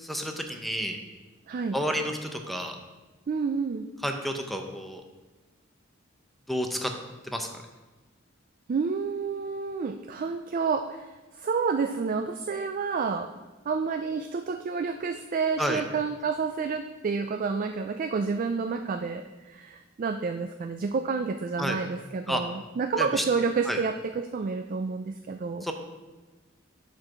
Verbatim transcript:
さする時に、はい。周りの人とか、うんうん。環境とかをこう、どう使ってますかね？うーん、環境。そうですね、私はあんまり人と協力してはい。習慣化させるっていうことはなくて、結構自分の中で、なんて言うんですかね、自己完結じゃはい。ないですけど、あ、仲間と全部し協力しはい。てやってく人もいると思うんですけどそう。